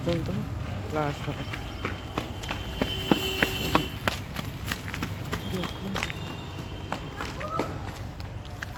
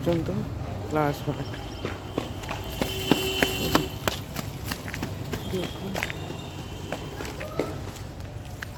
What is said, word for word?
কিন্তু ক্লাস হবে